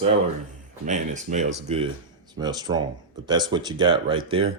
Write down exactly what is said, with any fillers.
Celery, man, it smells good. It smells strong. But that's what you got right there.